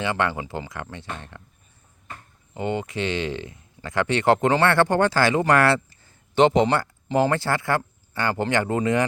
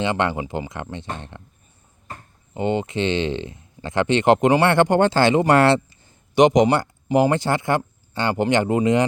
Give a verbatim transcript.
เนื้อบางขนพรมครับไม่ใช่ครับโอเคนะครับพี่ขอบคุณมากครับเพราะว่าถ่ายรูปมาตัวผมอะมองไม่ชัดครับอ่าผมอยากดูเนื้อ